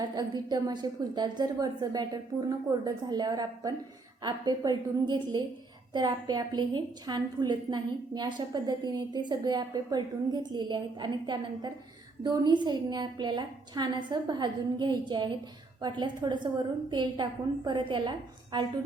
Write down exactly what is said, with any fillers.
अगदी टम असे फुलतात। जर वरचं बॅटर पूर्ण कोरडं झाल्यावर आपण आप्पे पलटून घेतले तर आप्पे आपले हे छान फुलत नाही। मी अशा पद्धतीने ते सगळे आप्पे पलटून घेतलेले आहेत आणि त्यानंतर दोन्ही साईडने आपल्याला छान असं भाजून घ्यायचे आहेत। वाटल्यास थोडंसं वरून तेल टाकून परत याला आलटून